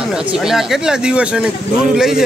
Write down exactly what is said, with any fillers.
કેટલા દિવસ અને દૂર લઈ જાય